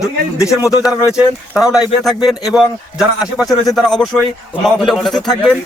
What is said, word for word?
দেশের মধ্যে যারা রয়েছেন তারাও লাইভে থাকবেন এবং যারা আশেপাশে রয়েছেন তারা অবশ্যই মাহফিলে উপস্থিত থাকবেন।